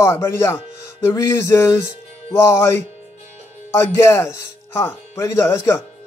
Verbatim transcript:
Alright, break it down. The reasons why, I guess. Huh? Break it down. Let's go.